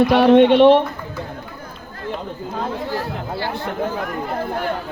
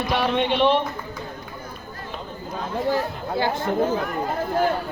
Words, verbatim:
চার হয়ে গেল।